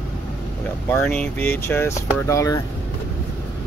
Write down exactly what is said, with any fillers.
We got Barney V H S for a dollar.